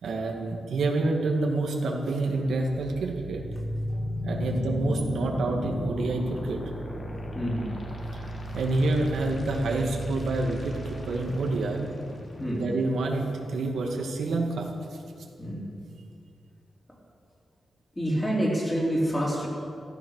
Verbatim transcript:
and he have even done the most stumping in international cricket, and he have the most not out in O D I cricket, Hmm. and he have has the highest score by a wicket keeper in O D I, that is one eighty-three versus Sri Lanka. He had extremely fast